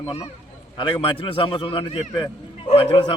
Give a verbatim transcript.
అలాగే మంచినీళ్ళ సమస్య ఉందని చెప్పే మంచినీళ్ళ